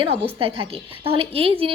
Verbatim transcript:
অবস্থায় থাকে। তাহলে এই জিনিস